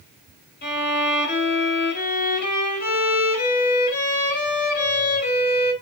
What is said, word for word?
(no speech)